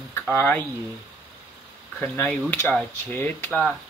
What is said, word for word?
Kaye, Kanai Ucha Chetla.